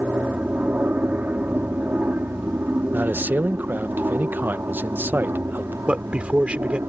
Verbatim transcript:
Not a sailing craft of any kind was in sight of the... But before she began...